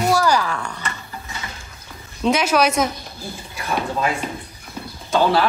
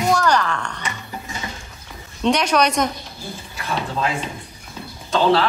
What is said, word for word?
多了。你再说一次。你看这把意思，找男。